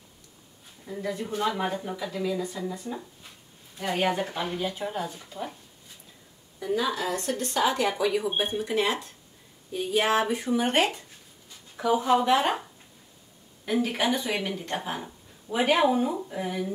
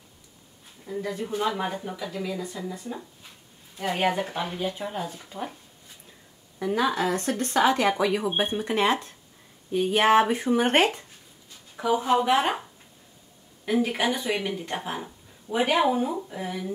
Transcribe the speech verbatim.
እንደዚህ ሆኗል ማለት ነው ቀድሜ የነሰነስነው ያዘቅጣል ብያቸዋል አዝቅቷል እና ስድስት ሰዓት ያቆየሁበት ምክንያት ያብሹ ምሬት ከውሃው ጋራ እንዲቀንስ ወይም እንዲጠፋ ነው ወዲያውኑ